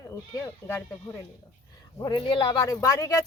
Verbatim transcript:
উঠিয়ে গাড়িতে ভরে নিল, ভরে নিয়ে আবার বাড়ি গেছে।